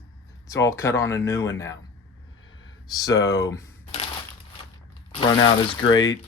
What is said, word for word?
It's all cut on a new one now. So run out is great.